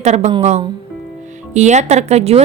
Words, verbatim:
terbengong. Ia terkejut